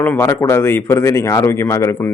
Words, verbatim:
வரக்கூடாது. இப்போ இருந்தே நீங்கள் ஆரோக்கியமாக இருக்கணும்.